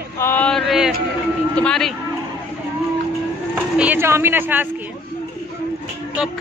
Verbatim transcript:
और तुम्हारी ये चाउमीन अशास की है। तो